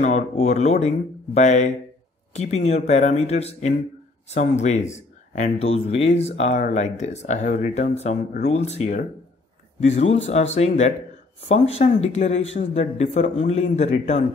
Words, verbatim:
or overloading by keeping your parameters in some ways, and those ways are like this. I have written some rules here. These rules are saying that function declarations that differ only in the return